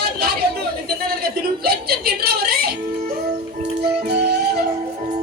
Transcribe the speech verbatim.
కొంచెం తింటారా